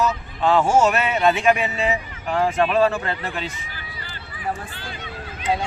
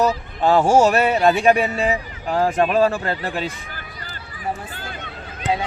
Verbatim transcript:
હું હવે રાધિકાબેનને સાંભળવાનો પ્રયત્ન કરીશ. નમસ્તે.